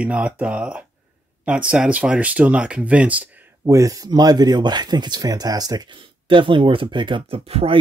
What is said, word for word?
not uh, not satisfied or still not convinced with my video, but I think it's fantastic. Definitely worth a pickup. The price